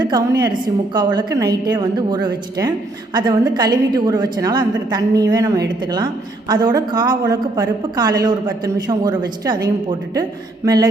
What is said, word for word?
கவுனி அரிசி முக்கால் உலக்கு நைட்டே வந்து ஊற வச்சுட்டேன். அதை வந்து கழுவிட்டு ஊற வச்சனால அந்த தண்ணியவே நம்ம எடுத்துக்கலாம். அதோட கால் உலக்கு பருப்பு காலையில் ஒரு பத்து நிமிஷம் ஊற வச்சுட்டு அதையும் போட்டுட்டு மெல்ல